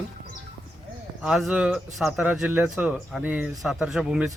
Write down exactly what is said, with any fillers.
आज सातारा जिल्ह्याचं आणि सातारच्या भूमीचं